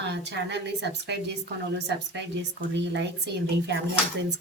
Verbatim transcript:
ఛానల్ని సబ్స్క్రైబ్ చేసుకొని వాళ్ళు సబ్స్క్రైబ్ చేసుకోండి, లైక్ చేయండి, ఫ్యామిలీ అండ్ ఫ్రెండ్స్